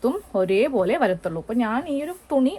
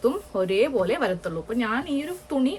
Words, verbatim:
ഒരേപോലെ വരത്തുള്ളൂ. അപ്പോൾ ഞാൻ ഈ ഒരു തുണി